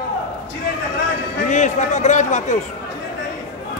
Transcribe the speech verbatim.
Direita, grade. Isso, vai pra grade, Matheus.